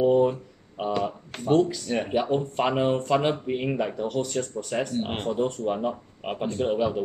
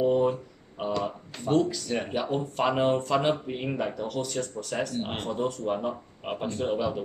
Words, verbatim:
own uh, books, yeah. their own funnel, funnel being like the whole sales process. Mm-hmm. uh, for those who are not uh, particularly aware of the